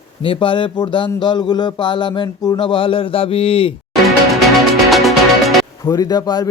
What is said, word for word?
নেপালের প্রধান দলগুলোর পার্লামেন্ট পুনর্বহালের দাবি। ফরিদা পারভিন